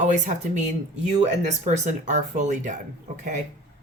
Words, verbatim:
always have to mean you and this person are fully done, okay?